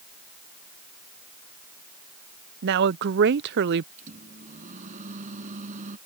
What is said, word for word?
Now a great hurly